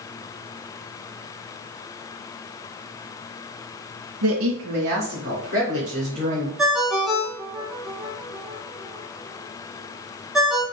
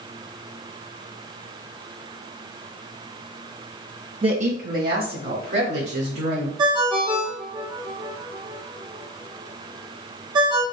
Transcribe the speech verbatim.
The ecclesiastical privileges during